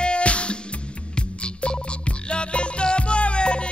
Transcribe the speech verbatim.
(no speech)